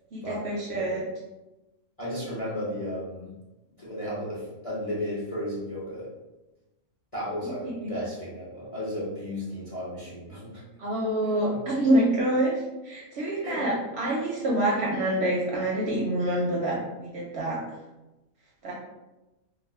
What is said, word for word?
You definitely Um, should. I just remember the um th- when they have like the f- unlimited frozen yogurt. That was like the best thing ever. I just abused the entire machine. Oh, oh my gosh. To be fair, I used to work at Nando's and I didn't even remember that we did that. That